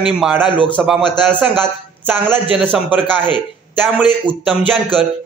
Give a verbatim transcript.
आणि माढा लोकसभा मतदारसंघात चांगला जनसंपर्क आहे, त्यामुळे उत्तम जानकर